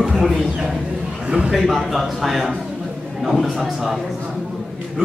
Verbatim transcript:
मुनि लुटकैबाट छाया नहुन सक्छ।